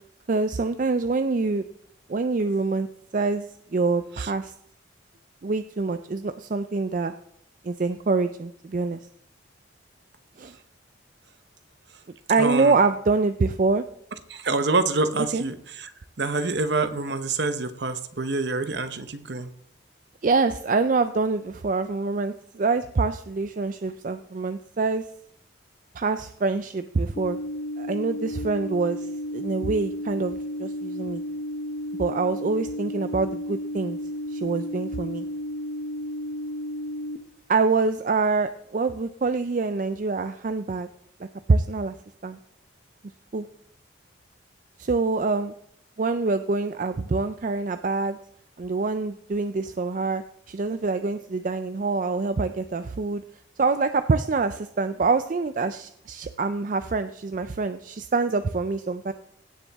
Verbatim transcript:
Because sometimes when you when you romanticize your past way too much, it's not something that is encouraging, to be honest. I know Um, I've done it before. I was about to just ask Okay. you, now have you ever romanticized your past? But yeah, you're already answering. Keep going. Yes, I know I've done it before. I've romanticized past relationships. I've romanticized past friendship before. I know this friend was in a way kind of just using me, but I was always thinking about the good things she was doing for me. I was our what we call it here in Nigeria a handbag, like a personal assistant in school. So um, when we're going, I'm the one carrying her bags. I'm the one doing this for her. She doesn't feel like going to the dining hall. I'll help her get her food. So I was like a personal assistant, but I was seeing it as sh sh I'm her friend. She's my friend. She stands up for me sometimes.